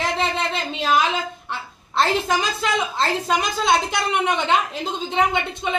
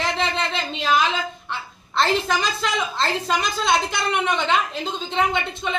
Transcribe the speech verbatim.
అదే అదే అదే మీ ఆలో ఐదు సంవత్సరాలు ఐదు సంవత్సరాలు అధికారంలో ఉన్నావు కదా, ఎందుకు విగ్రహం కట్టించుకోలేదు?